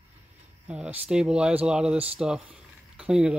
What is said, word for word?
uh, stabilize a lot of this stuff, clean it